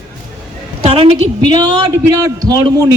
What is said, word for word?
তারা নাকি বিরাট বিরাট ধর্ম